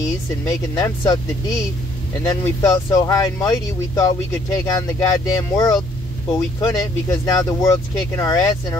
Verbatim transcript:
and making them suck the D, and then we felt so high and mighty we thought we could take on the goddamn world, but we couldn't because now the world's kicking our ass and